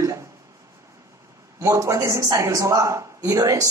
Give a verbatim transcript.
Morto quando existe, sai aquele som lá, ignorante.